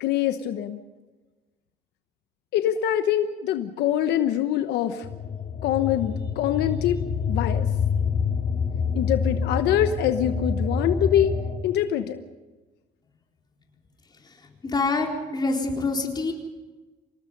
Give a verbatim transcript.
grace to them. It is the, I think, the golden rule of congruent- cognitive bias. Interpret others as you could want to be interpreted. That reciprocity